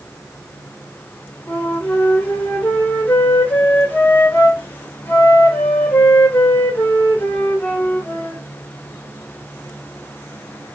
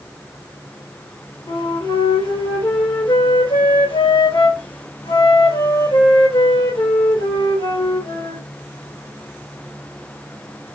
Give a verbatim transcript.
(no speech)